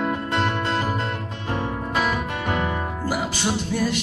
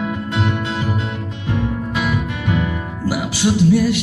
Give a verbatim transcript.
Na przedmieściu